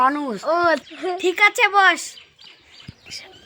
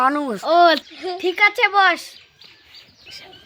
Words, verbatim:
মানুষ। ও ঠিক আছে বস।